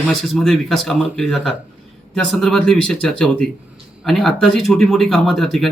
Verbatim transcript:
M I C एसमध्ये विकास कामं केली जातात त्या संदर्भातली विशेष चर्चा होती आणि आत्ता जी छोटी मोठी कामं त्या ठिकाणी